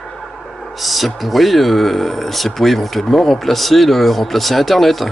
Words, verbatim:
ça pourrait, euh, ça pourrait éventuellement remplacer, le, remplacer Internet.